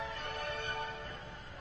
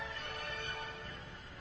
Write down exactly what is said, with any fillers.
(no speech)